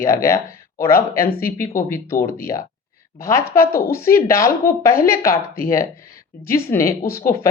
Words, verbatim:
किया गया और अब एनसीपी को भी तोड़ दिया। भाजपा तो उसी डाल को पहले काटती है जिसने उसको